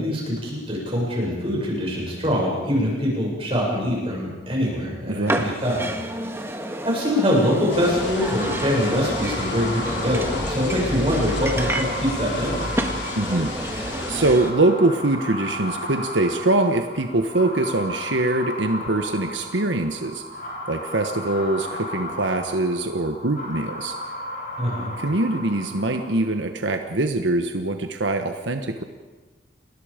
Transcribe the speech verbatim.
These could keep the culture and food tradition strong, even if people shop and eat from anywhere at around the time. I've seen how local festivals or family recipes can bring people together, so it makes me wonder what might help keep that going. Mm-hmm. So local food traditions could stay strong if people focus on shared in-person experiences, like festivals, cooking classes, or group meals. Mm-hmm. Communities might even attract visitors who want to try authentic